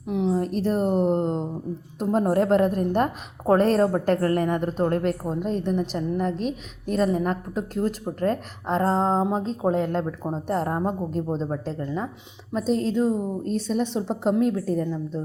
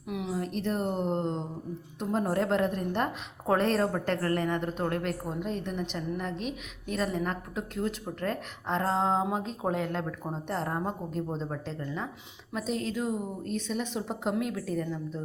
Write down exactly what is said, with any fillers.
ಇದು ತುಂಬ ನೊರೆ ಬರೋದ್ರಿಂದ ಕೊಳೆ ಇರೋ ಬಟ್ಟೆಗಳನ್ನೇನಾದರೂ ತೊಳಿಬೇಕು ಅಂದರೆ ಇದನ್ನು ಚೆನ್ನಾಗಿ ನೀರಲ್ಲಿ ನೆನೆಹಾಕ್ಬಿಟ್ಟು ಕಿವುಚ್ಬಿಟ್ರೆ ಆರಾಮಾಗಿ ಕೊಳೆ ಎಲ್ಲ ಬಿಟ್ಕೊಳುತ್ತೆ, ಆರಾಮಾಗಿ ಒಗಿಬೋದು ಬಟ್ಟೆಗಳನ್ನ. ಮತ್ತು ಇದು ಈ ಸಲ ಸ್ವಲ್ಪ ಕಮ್ಮಿ ಬಿಟ್ಟಿದೆ ನಮ್ಮದು